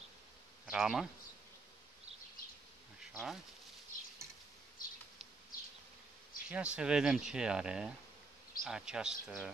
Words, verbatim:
ramă. Așa. Și ia să vedem ce are această